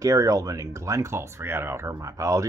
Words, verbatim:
Gary Oldman and Glenn Close. Forgot about her. My apologies.